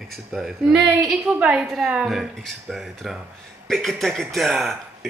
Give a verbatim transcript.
Ik zit bij het raam. Nee, ik wil bij het raam. Nee, ik zit bij het raam. Pikketekketa!